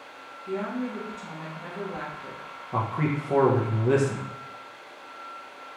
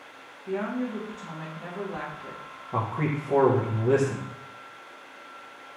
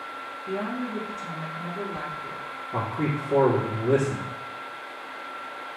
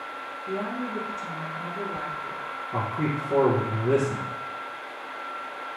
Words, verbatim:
The Army of the Potomac never lacked it. I'll creep forward and listen.